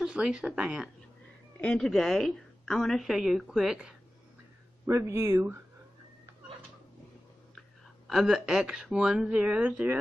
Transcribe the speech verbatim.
This is Lisa Vance, and today I want to show you a quick review of the X one zero zero